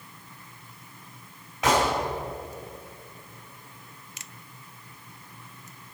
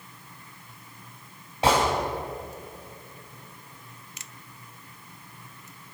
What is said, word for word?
(no speech)